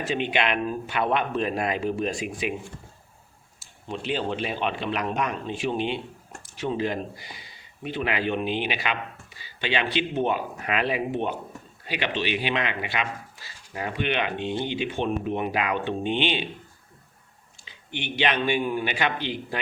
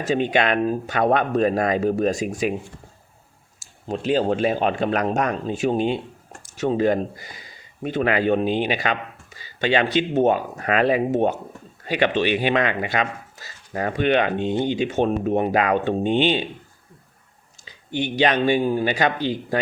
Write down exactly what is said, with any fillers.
จะมีการภาวะเบื่อหน่ายเบื่อเบื่อเซ็งเซ็งหมดเรี่ยวหมดแรงอ่อนกำลังบ้างในช่วงนี้ช่วงเดือนมิถุนายนนี้นะครับพยายามคิดบวกหาแรงบวกให้กับตัวเองให้มากนะครับนะเพื่อหนีอิทธิพลดวงดาวตรงนี้อีกอย่างหนึ่งนะครับอีก